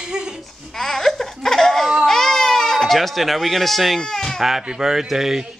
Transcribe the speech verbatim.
Justin, are we gonna sing Happy Birthday